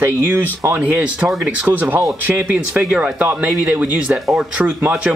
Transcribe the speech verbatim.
they used on his Target exclusive Hall of Champions figure. I thought maybe they would use that R-Truth Macho